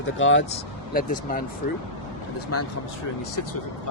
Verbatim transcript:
The guards led this man through, and this man comes through and he sits with